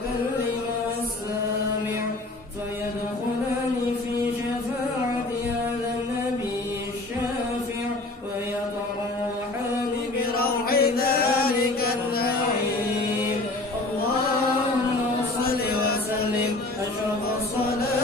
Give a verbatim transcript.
السامع فيدخلان في شفاعة هذا النبي الشافع ويتراوحان بروح ذلك النعيم. اللهم صل وسلم أشرف الصلاة